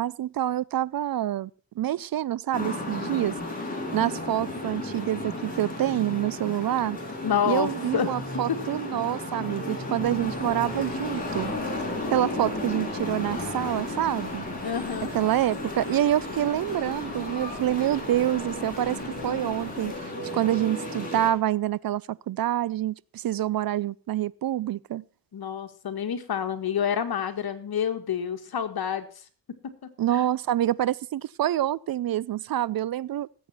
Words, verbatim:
Mas então, eu estava mexendo, sabe, esses dias, nas fotos antigas aqui que eu tenho no meu celular, e eu vi Nossa. uma foto nossa, amiga, de quando a gente morava junto. Aquela foto que a gente tirou na sala, sabe? Aham. Naquela época. E aí eu fiquei lembrando, eu falei, meu Deus do céu, parece que foi ontem, de quando a gente estudava ainda naquela faculdade, a gente precisou morar junto na República. Nossa, nem me fala, amiga. Eu era magra. Meu Deus, saudades. Nossa, amiga, parece assim que foi ontem mesmo, sabe? Eu lembro